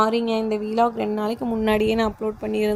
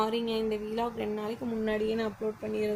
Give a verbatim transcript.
சாரிங்க, இந்த வீலாக் ரெண்டு நாளைக்கு முன்னாடியே நான் அப்லோட் பண்ணியிருந்தேன்.